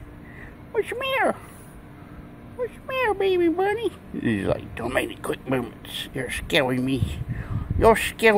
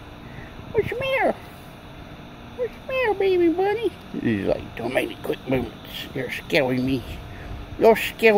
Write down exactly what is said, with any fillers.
What's the matter? What's the matter, baby bunny? He's like, don't make me quick movements. You're scaring me. You're scaring